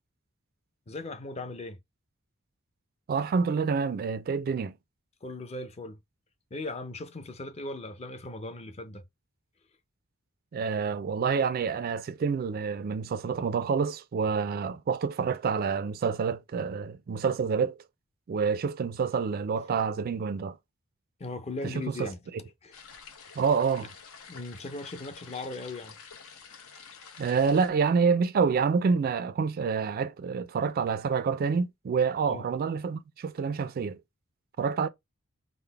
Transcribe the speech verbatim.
ازيك يا محمود عامل ايه؟ اه، الحمد لله تمام. آه، انت ايه الدنيا؟ كله زي الفل. ايه يا عم، شفت مسلسلات ايه ولا افلام ايه في رمضان اللي فات ده؟ آه والله يعني انا سبتني من من مسلسلات رمضان خالص، ورحت اتفرجت على مسلسلات آه مسلسل ذا بيت، وشفت المسلسل اللي هو بتاع ذا بينجوين ده. اه كلها انت شفت انجليزي يعني. مسلسل ايه؟ اه اه. امم شكلك مالكش في مالكش في العربي قوي يعني. آه، لا يعني مش قوي، يعني ممكن آه، اكون آه، عدت آه، اتفرجت على سبع جار تاني، واه اه رمضان اللي فات ده شفت لام شمسية. اتفرجت عليه.